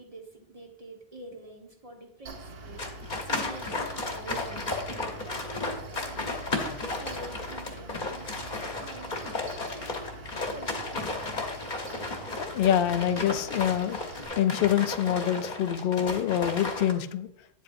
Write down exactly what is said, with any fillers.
designated airlines for different states. Yeah, and I guess uh, insurance models would go uh, would change too.